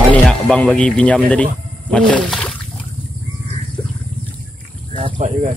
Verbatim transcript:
Ini ya, abang bagi pinjam tadi mata. Hmm. Dapat juga.